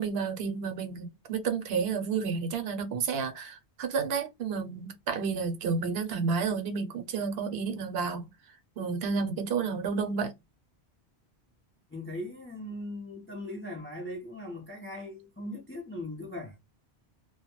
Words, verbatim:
mình vào thì mà mình với tâm thế là vui vẻ thì chắc là nó cũng sẽ hấp dẫn đấy, nhưng mà tại vì là kiểu mình đang thoải mái rồi nên mình cũng chưa có ý định là vào ừ, tham gia một cái chỗ nào đông đông vậy. Mình thấy ừm, tâm lý thoải mái đấy cũng là một cách hay, không nhất thiết là mình cứ phải